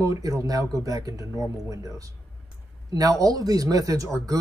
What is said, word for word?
mode, it'll now go back into normal windows. Now, all of these methods are good